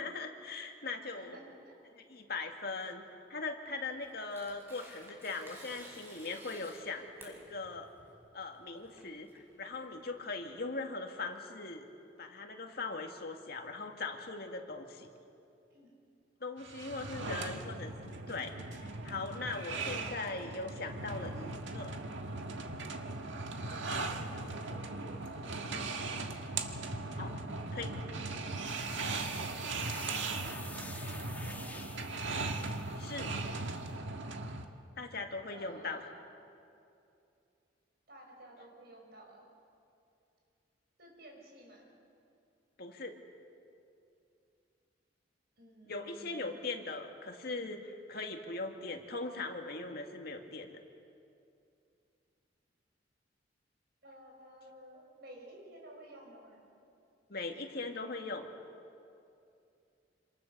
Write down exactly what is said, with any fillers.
那就一百分。它的它的那个过程是这样，我现在心里面会有想一个呃名词，然后你就可以用任何的方式把它那个范围缩小，然后找出那个东西，东西或是人或者是对。好，那我现在有想到了一个。可以。是，大家都会用到的。大家都会用到的。是电器吗？不是。嗯。有一些有电的，可是可以不用电。通常我们用的是没有电的。呃，每一天都会用的吗？每一天都会用。